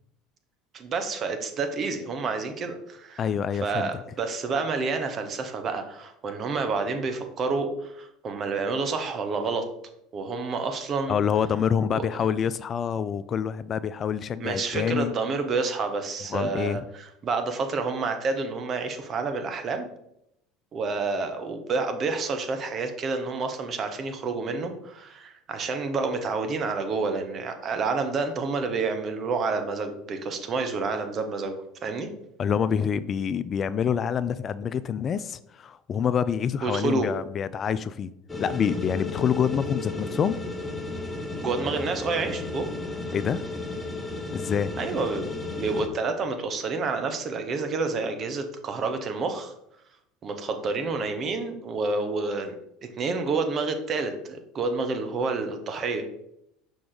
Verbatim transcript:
بس فاتس ذات ايزي، هم عايزين كده. ايوه ايوه فهمتك. فبس بقى مليانة فلسفة بقى، وان هم يبقوا قاعدين بيفكروا هم اللي بيعملوه ده صح ولا غلط، وهم او اصلا اللي هو ضميرهم بقى بيحاول يصحى، وكل واحد بقى بيحاول يشجع مش فكرة التاني. ضمير بيصحى بس، امال آه، ايه؟ بعد فترة هم اعتادوا ان هم يعيشوا في عالم الاحلام، و- وبيحصل شوية حاجات كده ان هم اصلا مش عارفين يخرجوا منه، عشان بقوا متعودين على جوه، لان العالم ده انت هم اللي بيعملوه على مزاج، بيكستمايزوا العالم ده بمزاجهم، فاهمني؟ اللي هما بي بي بيعملوا العالم ده في أدمغة الناس، وهما بقى بيعيشوا حواليهم، بي- ويدخلوا بيتعايشوا فيه. لا بي بي- يعني بيدخلوا جوه دماغهم ذات نفسهم. جوه دماغ الناس، اه يعيشوا جوه. ايه ده؟ ازاي؟ ايوه، بيبقوا التلاتة متوصلين على نفس الأجهزة كده، زي أجهزة كهربة المخ، ومتخدرين ونايمين، و... واتنين جوه دماغ التالت، جوه دماغ اللي هو الضحية.